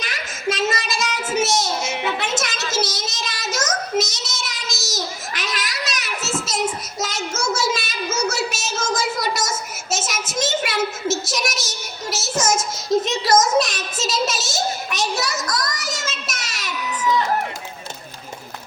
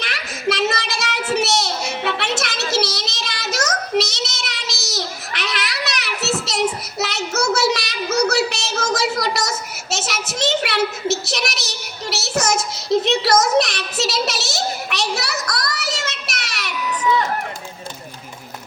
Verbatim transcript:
నన్ను అడగాల్సిందే. ప్రపంచానికి నేనే రాదు, నేనే రాని. I have my assistants like Google Map, Google Pay, Google Photos. They search me from dictionary to research. If you close me accidentally, I close all your tabs.